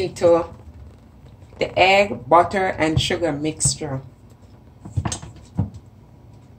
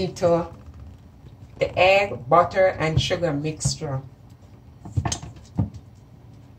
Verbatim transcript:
into the egg, butter, and sugar mixture.